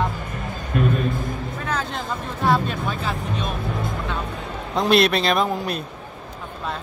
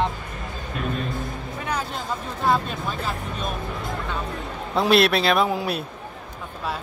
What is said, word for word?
ไม่น่าเชื่อครับยูท่าเปลี่ยนพอยต์การทีเดียวนำเลยบังมีเป็นไงบ้างบังมีสบาย